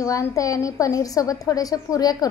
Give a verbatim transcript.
निवांत आणि पनीर सोबत थोड्याशा पुऱ्या करू.